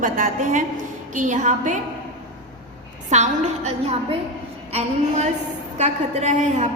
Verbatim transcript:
बताते हैं कि यहाँ पे साउंड, यहाँ पे एनिमल्स का खतरा है, यहाँ